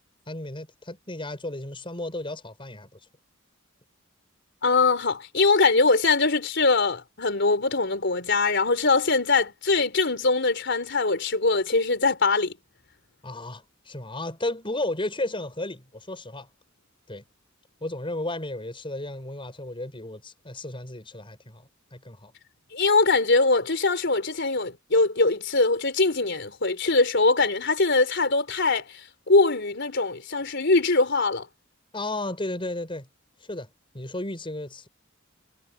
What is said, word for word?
它里面它它那家做的什么酸沫豆角炒饭也还不错。啊，好，因为我感觉我现在就是去了很多不同的国家，然后吃到现在最正宗的川菜，我吃过的其实是在巴黎。啊，是吗？啊，但不过我觉得确实很合理。我说实话，对，我总认为外面有些吃的像蒙瓦车，我觉得比我在四川自己吃的还挺好，还更好。因为我感觉我就像是我之前有有有一次，就近几年回去的时候，我感觉他现在的菜都太过于那种像是预制化了。哦，对对对对对，是的，你说"预制"这个词。